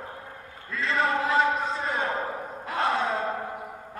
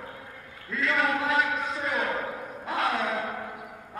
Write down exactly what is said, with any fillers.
He don't like to sell. I